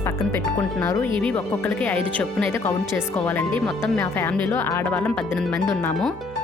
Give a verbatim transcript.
పక్కన పెట్టుకుంటున్నారు. ఇవి ఒక్కొక్కరికి ఐదు చొప్పున అయితే కౌంట్ చేసుకోవాలండి. మొత్తం మా ఫ్యామిలీలో ఆడవాళ్ళం పద్దెనిమిది మంది ఉన్నాము.